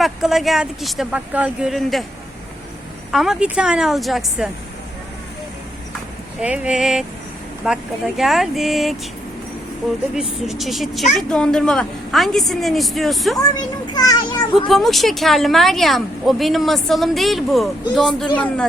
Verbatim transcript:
Bakkala geldik işte, bakkal göründü. Ama bir tane alacaksın. Evet. Bakkala geldik. Burada bir sürü çeşit çeşit dondurma var. Hangisinden istiyorsun? O benim kayam. Bu pamuk şekerli Meryem. O benim masalım değil bu. Bu dondurmanın adı.